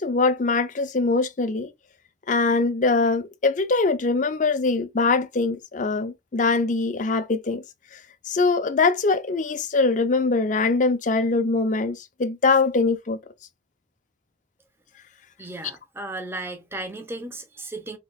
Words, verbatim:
what matters emotionally, and uh, every time it remembers the bad things uh, than the happy things. So that's why we still remember random childhood moments without any photos. Yeah, uh, like tiny things sitting